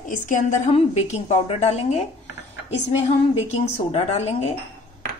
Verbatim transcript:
इसके अंदर हम बेकिंग पाउडर डालेंगे, इसमें हम बेकिंग सोडा डालेंगे